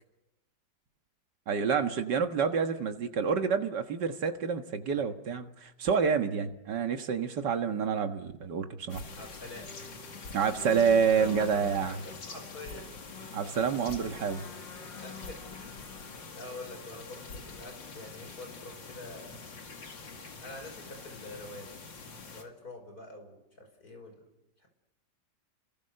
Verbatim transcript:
ايوه، لا مش البيانو اللي هو بيعزف مزيكا، الاورج ده بيبقى فيه فيرسات كده متسجله وبتاع. بس هو جامد يعني، انا نفسي نفسي اتعلم ان انا العب ال- الاورج بصراحه. عبد السلام. عبد السلام جدع. حرفيا. عبد السلام واندر الحاوي. لا اقول لك انا برضه كنت ساعات يعني في وقت فراغ كده. انا ناس بتحب الروايات، روايات رعب بقى ومش عارف ايه وال...